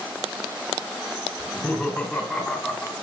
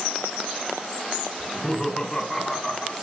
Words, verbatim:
(no speech)